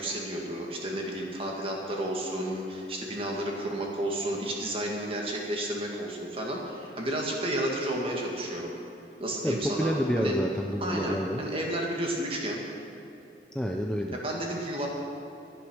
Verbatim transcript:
yükseliyordu. İşte ne bileyim tadilatlar olsun, işte binaları kurmak olsun, iç dizaynını gerçekleştirmek olsun falan. Yani birazcık da yaratıcı olmaya çalışıyorum. Nasıl diyeyim sana? Popüler de bir yer hani, zaten. Aynen. Yani evler biliyorsun üçgen. Aynen öyle. Ya ben dedim ki yuva,